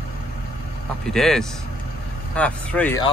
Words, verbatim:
Happy days. Half three.